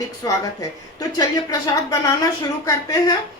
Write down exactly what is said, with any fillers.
स्वागत है। तो चलिए प्रसाद बनाना शुरू करते हैं।